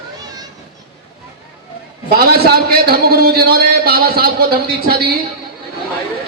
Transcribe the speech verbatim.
बाबा साहब के धर्मगुरु जिन्होंने बाबा साहब को धर्म दीक्षा दी,